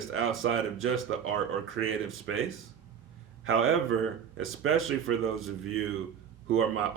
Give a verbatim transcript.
outside of just the art or creative space. However, especially for those of you who are my